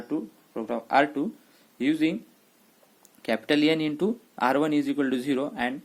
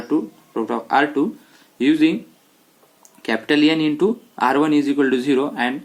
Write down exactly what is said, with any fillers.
to root of R two using capital N into R one is equal to zero and